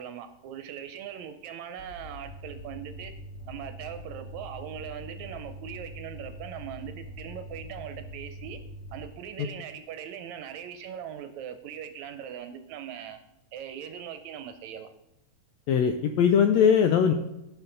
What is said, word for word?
சொல்லலாமா. ஒரு சில விஷயங்கள் முக்கியமான ஆட்களுக்கு வந்துட்டு நம்ம தேவைப்படுறப்போ அவங்கள வந்துட்டு நம்ம புரிய வைக்கணுன்றப்ப நம்ம வந்துட்டு திரும்ப போயிட்டு அவங்கள்ட்ட பேசி அந்த புரிதலின் அடிப்படையில இன்னும் நிறைய விஷயங்களை அவங்களுக்கு புரிய வைக்கலான்றத வந்துட்டு நம்ம எதிர்நோக்கி நம்ம செய்யலாம். சரி. இப்ப இது வந்து அதாவது